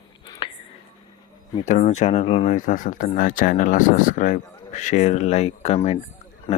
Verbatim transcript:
मित्रांनो, चॅनलवर नवीन असेल तर ना चॅनलला सबस्क्राईब, शेअर, लाईक, कमेंट